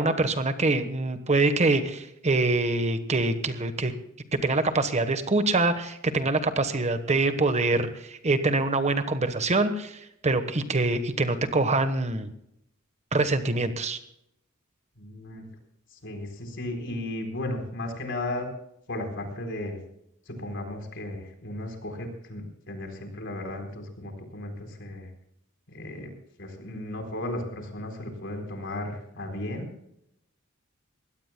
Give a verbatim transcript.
una persona que puede que, eh, que, que, que, que tenga la capacidad de escucha, que tenga la capacidad de poder eh, tener una buena conversación, pero y que, y que no te cojan resentimientos. Mm, sí, sí, sí. Y bueno, más que nada por la parte de, supongamos que uno escoge ten- tener siempre la verdad, entonces como tú comentas, eh, eh, pues no todas las personas se lo pueden tomar a bien